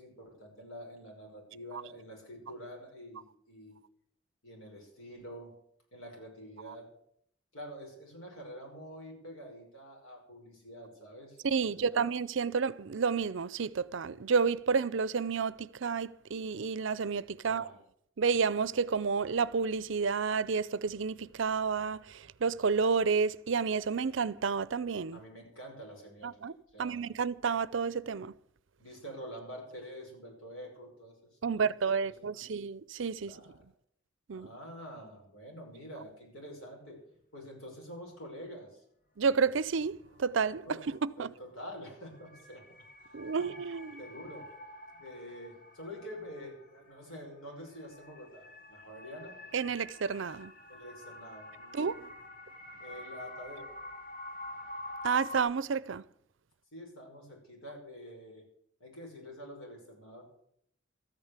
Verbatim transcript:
importante en la, en la narrativa, en la, en la escritura y, y, y en el estilo, en la creatividad. Claro, es, es una carrera muy pegadita a publicidad, ¿sabes? Sí, yo también siento lo, lo mismo, sí, total. Yo vi, por ejemplo, semiótica y, y, y en la semiótica Claro, veíamos que como la publicidad y esto que significaba, los colores, y a mí eso me encantaba a también. mí me encanta la Ajá. semiótica, o A mí me sea, encantaba todo ese tema. viste Roland Barthes, Humberto Eco, todos estos, Humberto estos Eco, personajes. sí, sí, sí, sí. Claro. Mm. Ah, bueno, mira, qué interesante. Pues entonces somos colegas. Yo creo que sí, total. Oye, to- total, o sea, seguro. Eh, solo hay que, eh, no sé, ¿dónde estudiaste en Bogotá? ¿En la Javeriana? En el externado. En el externado. ¿Tú? En la Tadeo. Ah, estábamos cerca. Sí, estábamos cerquita. Eh, hay que decirles a los del externado